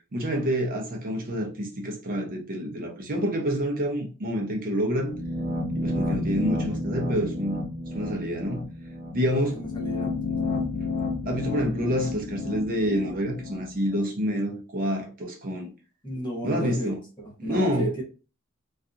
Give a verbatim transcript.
Mucha gente ah, saca muchas cosas artísticas a través de, de- de la prisión, porque pues es el único momento en que lo logran, y pues porque no tienen mucho más que hacer, pero es, un- es una salida, ¿no? Es Digamos, una salida. ¿has visto por ejemplo las, las cárceles de Noruega, que son así los meros cuartos con... No, ¿No lo no has las he visto? visto. No, que No.